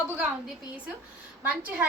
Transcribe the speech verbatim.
గా ఉంది పీస్, మంచి